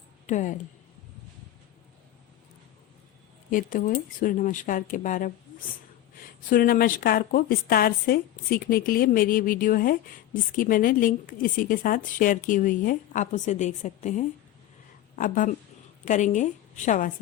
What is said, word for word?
Twelve. ये तो हुए सूर्य नमस्कार के बारह पोज। सूर्य नमस्कार को विस्तार से सीखने के लिए मेरी ये वीडियो है, जिसकी मैंने लिंक इसी के साथ शेयर की हुई है, आप उसे देख सकते हैं। अब हम करेंगे शवासन।